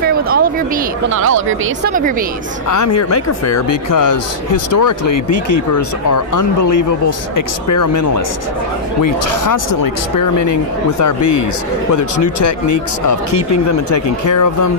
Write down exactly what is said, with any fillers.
Fair with all of your bees. Well, not all of your bees, some of your bees. I'm here at Maker Faire because historically beekeepers are unbelievable experimentalists. We're constantly experimenting with our bees, whether it's new techniques of keeping them and taking care of them,